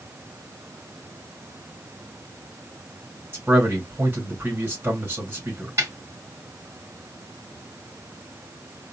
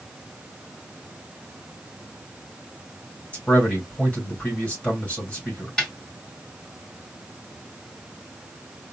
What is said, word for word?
Brevity pointed the previous dumbness of the speaker.